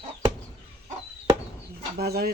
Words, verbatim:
বাজারে